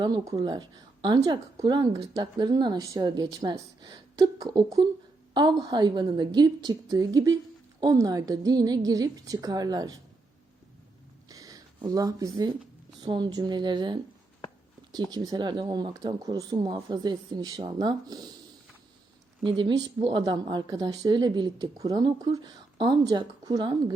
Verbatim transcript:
Kur'an okurlar. Ancak Kur'an gırtlaklarından aşağı geçmez. Tıpkı okun av hayvanına girip çıktığı gibi onlar da dine girip çıkarlar. Allah bizi son cümlelerin ki kimselerden olmaktan korusun, muhafaza etsin inşallah. Ne demiş? Bu adam arkadaşlarıyla birlikte Kur'an okur. Ancak Kur'an